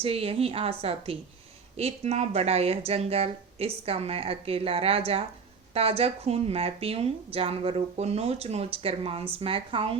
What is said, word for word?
मुझे यही आशा थी। इतना बड़ा यह जंगल, इसका मैं अकेला राजा। ताज़ा खून मैं पीऊँ, जानवरों को नोच नोच कर मांस मैं खाऊं।